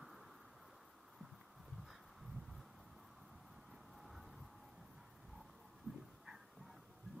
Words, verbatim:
(no speech)